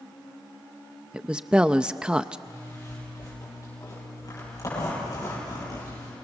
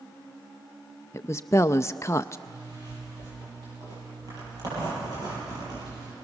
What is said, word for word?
It was Bella's cut.